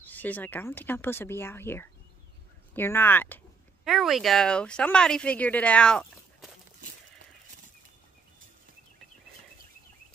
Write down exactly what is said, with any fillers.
She's like, I don't think I'm supposed to be out here. You're not. There we go. Somebody figured it out.